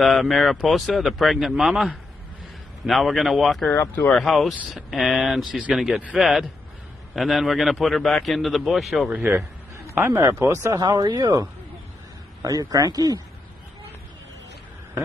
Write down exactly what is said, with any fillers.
Uh, Mariposa, the pregnant mama. Now we're going to walk her up to our house and she's going to get fed, and then we're going to put her back into the bush over here. Hi Mariposa, how are you? Are you cranky?